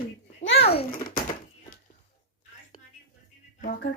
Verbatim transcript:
No. Walker